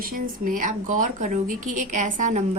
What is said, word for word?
में आप गौर करोगे कि एक ऐसा नंबर